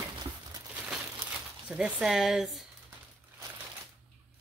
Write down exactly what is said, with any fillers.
So this says,